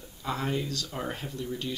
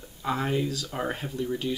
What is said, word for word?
eyes are heavily reduced.